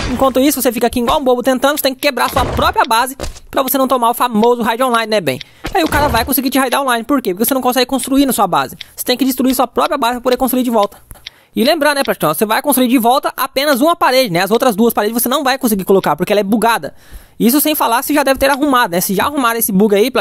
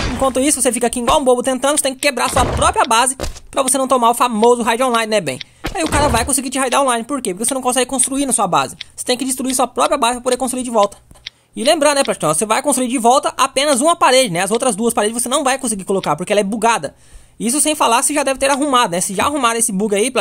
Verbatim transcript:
Enquanto isso, você fica aqui igual um bobo tentando, você tem que quebrar sua própria base pra você não tomar o famoso raid online, né, bem? Aí o cara vai conseguir te raidar online. Por quê? Porque você não consegue construir na sua base. Você tem que destruir sua própria base pra poder construir de volta. E lembrando, né, pessoal, você vai construir de volta apenas uma parede, né? As outras duas paredes você não vai conseguir colocar, porque ela é bugada. Isso sem falar se já deve ter arrumado, né? Se já arrumaram esse bug aí,